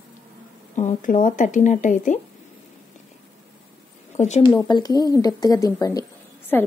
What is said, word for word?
Cloth తట్టినట్టయితే కొంచెం లోపలికి డెప్త్గా దింపండి సరే.